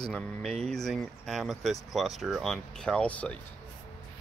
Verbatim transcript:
This is an amazing amethyst cluster on calcite.